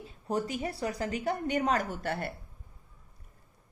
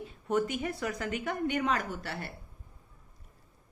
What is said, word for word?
होती है, स्वर संधि का निर्माण होता है।